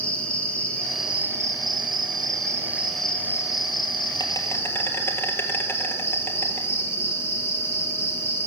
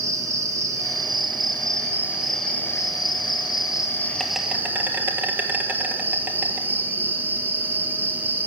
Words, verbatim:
(no speech)